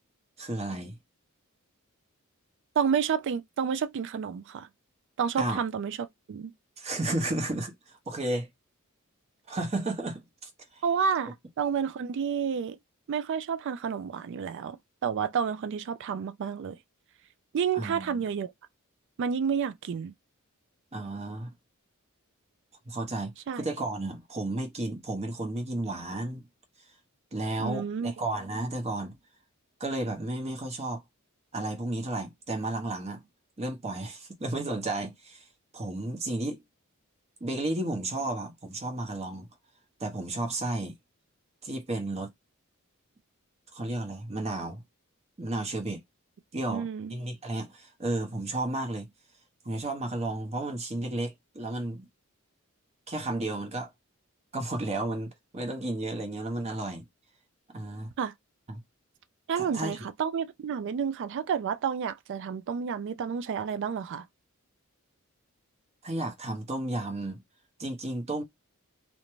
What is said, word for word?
คืออะไร? ตองไม่ชอบติง ตองไม่ชอบกินขนมค่ะ ตองชออ้บาว! ทำ ตองไม่ชอบกิน โอเค เพราะว่าตองเป็นคนที่ไม่ค่อยชอบทานขนมหวานอยู่แล้ว แต่ว่าตองเป็นคนที่ชอบทำมาก ๆ เลย ยิ่งอ๋ถ้าทำเยอ อะ ๆ อะ มันยิ่งไม่อยากกิน อ๋อ ผมเข้าใจ ใชคือแต่่ ก่อนอะผมไม่กิน ผมเป็นคนไม่กินหวาน แล้อืวแต่ม ก่อนนะ แต่ก่อน ก็เลยแบบไม่ ไม่ค่อยชอบอะไรพวกนี้เท่าไร แต่มาหลัง ๆ อะเริ่มปล่อย เริ่มไม่สนใจ ผม สิ่งที่ เบเกอรีที่ผมชอบอะ ผมชอบมาการอง แต่ผมชอบไส้ที่เป็นรส เขาเรียกอะไร มะนาว มะนาวเชอร์เบต เปรี้ยวอืม นิด ๆ อะไรเงี้ย เออ ผมชอบมากเลย ผมจะชอบมาการอง เพราะมันชิ้นเล็ก ๆ แล้วมัน แค่คำเดียวมันก็ ก็ หมด แล้ว มันไม่ต้องกินเยอะ อะไรเงี้ย แล้วมันอร่อย อา ค่ะ อะ น่าถ้า ถสนใ้จา ค่ะ ต้องมีคำถามนิดหนึ่งค่ะ ถ้าเกิดว่าตองอยากจะทำต้มยำนี่ ตองต้องใช้อะไรบ้างเหรอคะ? ถ้าอยากทำต้มยำ จริง ๆ ต้ม